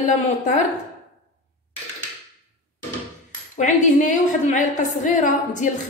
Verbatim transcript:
لا مونطارد، وعندي هنايا واحد المعلقه صغيره ديال